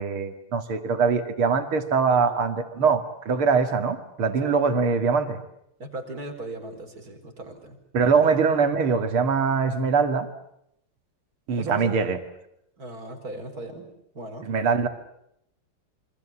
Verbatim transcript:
Eh, no sé, creo que había... Diamante estaba... Antes, no, creo que era esa, ¿no? Platino y luego es eh, diamante. Es platino y después diamante, sí, sí, justamente. Pero luego metieron una en medio que se llama Esmeralda y también llegué. Ah, está bien, está bien. Bueno. Esmeralda.